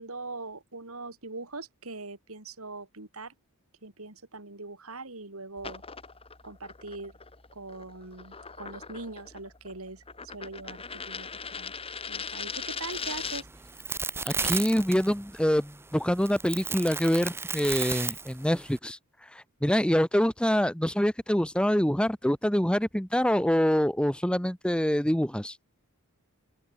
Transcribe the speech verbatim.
Tengo unos dibujos que pienso pintar, que pienso también dibujar y luego compartir con, con los niños a los que les suelo llevar los dibujos por acá. ¿Y tú qué tal? ¿Qué haces? Aquí viendo, eh, buscando una película que ver eh, en Netflix. Mira, ¿y a vos te gusta, no sabía que te gustaba dibujar? ¿Te gusta dibujar y pintar o, o- o solamente dibujas?